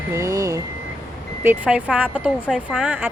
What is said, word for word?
นี่ปิดไฟฟ้าประตูไฟฟ้าอั